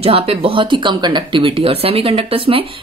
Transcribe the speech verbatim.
जहां पे बहुत ही कम कंडक्टिविटी, और सेमीकंडक्टर्स में